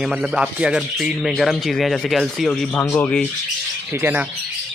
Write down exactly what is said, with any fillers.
मतलब आपकी अगर फीड में गर्म चीज़ें हैं जैसे कि अलसी होगी, भंग होगी, ठीक है ना,